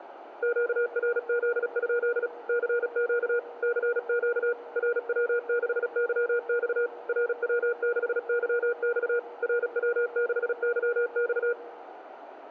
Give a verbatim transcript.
(no speech)